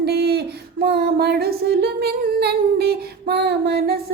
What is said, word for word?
మా మడుసులు మిన్నండి, మా మనసు